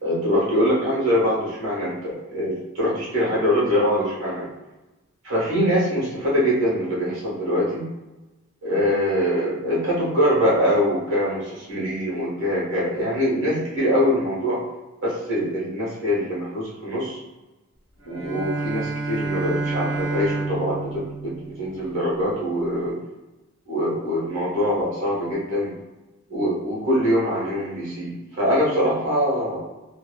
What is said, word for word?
آه، تروح تقول لك احنا زي بعض اشمعنى انت، آه، تروح تشتري حاجه يقول لك زي بعض اشمعنى انت. ففي ناس مستفاده جدا من اللي بيحصل دلوقتي، آه، كتجار بقى وكمستثمرين وك ك- يعني ناس كتير قوي الموضوع. بس الناس هي اللي محروسه في النص، وفي ناس كتير ما بقتش عارفه تعيش، وطبقات بت- بت- بتنزل درجات و... و... والموضوع بقى صعب جدا، و... وكل يوم عن يوم بيزيد. فأنا بصراحة